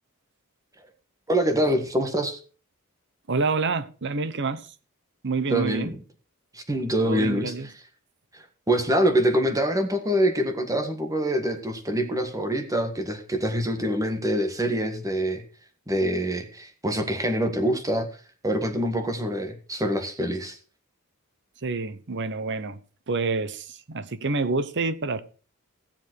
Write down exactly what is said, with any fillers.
Hola, ¿qué tal? ¿Cómo estás? Hola, hola, hola Emil, ¿qué más? Muy bien, ¿Todo muy bien. bien? Todo Todo bien, bien, Luis. gracias. Pues nada, lo que te comentaba era un poco de que me contaras un poco de, de tus películas favoritas, que te, que te has visto últimamente, de series, de, de, pues, o qué género te gusta. A ver, cuéntame un poco sobre, sobre las pelis. Sí, bueno, bueno. Pues así que me gusta disparar.